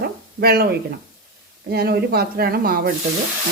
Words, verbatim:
വെള്ളം ഒഴിക്കണം. ഞാൻ ഒരു പാത്രമാണ് മാവെടുത്തത്.